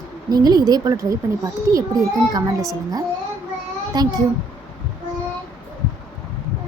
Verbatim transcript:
நீங்களும் இதே போல் ட்ரை பண்ணி பார்த்துட்டு எப்படி இருக்குன்னு கமெண்ட்டில் சொல்லுங்கள். தேங்க்யூ.